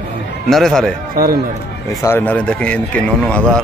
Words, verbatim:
नरे सारे सारे नरे सारे नरे देखें इनके नौ नौ हजार